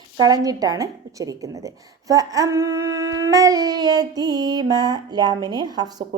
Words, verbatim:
കളഞ്ഞിട്ടാണ് ഉച്ചരിക്കുന്നത്. ഫഅമ്മൽ യതീമ ലാമിന് ഹഫ്സ്